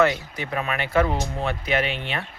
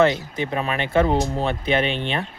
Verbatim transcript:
હોય તે પ્રમાણે કરવું. હું અત્યારે અહીંયા